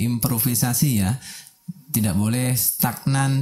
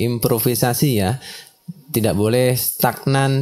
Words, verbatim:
improvisasi ya. Tidak boleh stagnan